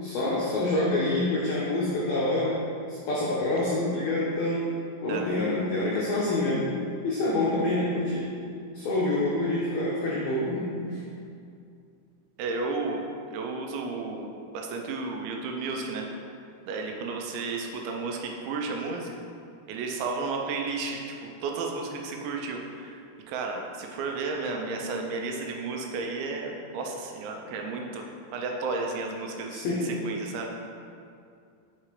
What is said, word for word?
Só só joga aí, bati a música, tal, se passa pra próxima, tá ligado. Então, pô, É. tem hora tem hora que é só assim mesmo. Isso é bom também, né, curtir. Só ouvir o bagulho e ficar ficar de boa. É, eu, eu uso bastante o YouTube Music, né? Daí quando você escuta a música e curte a música, ele salva numa playlist, tipo, todas as músicas que você curtiu. E cara, se for ver mesmo, essa minha lista de música aí é, nossa senhora, é muito aleatória assim as músicas em Sim. sequência, sabe?